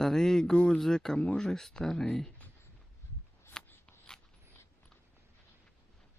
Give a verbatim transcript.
Старий гудзик, а може й старий.